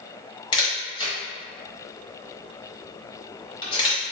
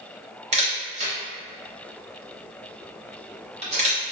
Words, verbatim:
(no speech)